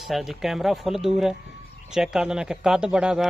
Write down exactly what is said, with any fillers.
जी camera full दूर है, check कर लेना कि कद बड़ा